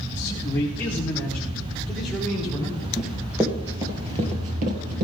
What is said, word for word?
Secretly is a mansion, but these remains were not.